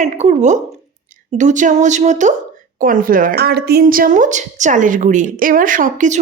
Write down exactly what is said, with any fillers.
Add করব দু চামচ মতো কর্নফ্লাওয়ার আর তিন চামচ চালের গুঁড়ি। এবার সব কিছু